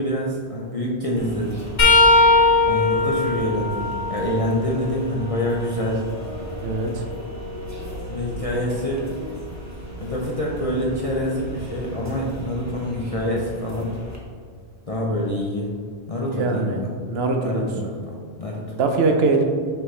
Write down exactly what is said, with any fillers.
Biraz büyük kendisi. Onu da söyleyelim. Yani eğlendirmedim. Yani bayağı güzel. Evet. Hikayesi tabii de böyle çerezlik bir şey ama Naruto'nun hikayesi falan daha böyle iyi. Naruto yani, Naruto. Naruto. Naruto. Naruto. Dafya ve Kayeli.